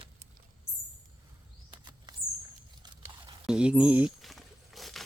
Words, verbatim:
นี่อีกนี่อีก